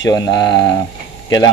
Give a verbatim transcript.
na kailangan